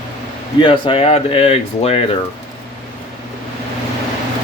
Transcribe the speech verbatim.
Yes, I add the eggs later.